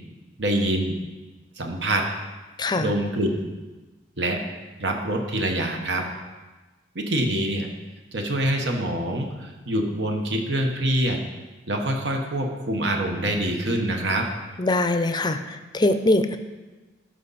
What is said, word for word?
ได้ยิน สัมผัส ค่ดมะ กลิ่น และรับรสทีละอย่างครับ วิธีนี้เนี่ยจะช่วยให้สมองหยุดวนคิดเรื่องเครียด แล้วค่อยๆควบคุมอารมณ์ได้ดีขึ้นนะครับ ได้เลยค่ะ เทคนิค